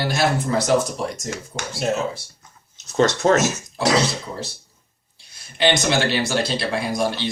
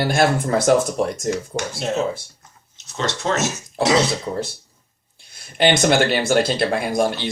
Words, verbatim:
And have them for myself to play, too, of course, yeah. of course. Of course, of course. Of course, of course. And some other games that I can't get my hands on easily.